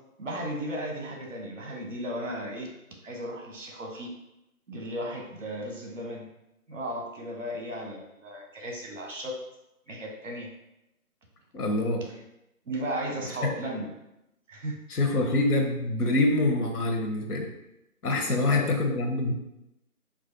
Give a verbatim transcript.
بحري دي بقى دي حاجة تانية، بحري دي لو أنا إيه عايز أروح للشيخ وفيق جيب لي واحد رز بلبن، نقعد كده بقى إيه على الكراسي اللي على الشط الناحية التانية. الله. دي بقى عايزة أصحاب لمة. شيخ وفيق ده بريمو علي بالنسبة لي، أحسن واحد تاكل من عنده.